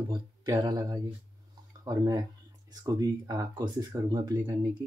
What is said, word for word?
बहुत प्यारा लगा ये और मैं इसको भी आ, कोशिश करूँगा प्ले करने की।